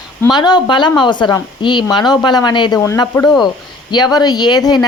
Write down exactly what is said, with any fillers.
మనోబలం అవసరం. ఈ మనోబలం అనేది ఉన్నప్పుడు ఎవరు ఏదైనా